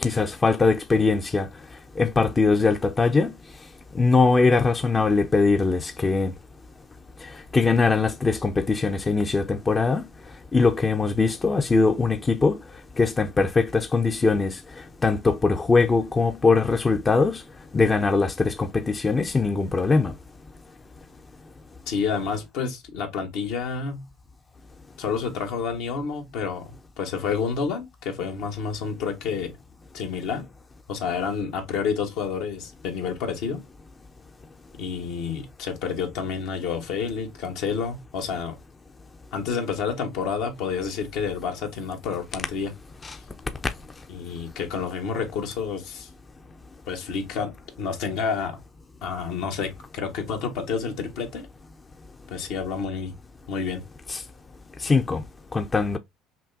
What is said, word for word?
quizás falta de experiencia en partidos de alta talla, no era razonable pedirles que, que ganaran las tres competiciones a inicio de temporada, y lo que hemos visto ha sido un equipo que está en perfectas condiciones, tanto por juego como por resultados, de ganar las tres competiciones sin ningún problema. Sí, además pues la plantilla solo se trajo Dani Olmo, pero pues se fue Gundogan, que fue más o menos un trueque similar. O sea, eran a priori dos jugadores de nivel parecido. Y se perdió también a Joao Félix, Cancelo. O sea, antes de empezar la temporada podías decir que el Barça tiene una peor plantilla. Y que con los mismos recursos, pues Flick nos tenga, uh, no sé, creo que cuatro pateos del triplete. Pues sí, habla muy, muy bien. Cinco, contando